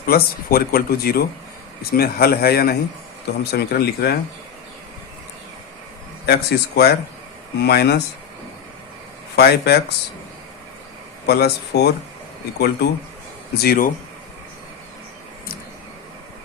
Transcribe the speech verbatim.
Plus four equal to zero, इसमें हल है या नहीं, तो हम समीकरण लिख रहे हैं x square minus five x plus four equal to zero.